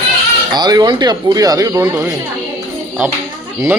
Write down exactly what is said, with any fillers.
अरे one T पूरी आ रही डोंट वरी आप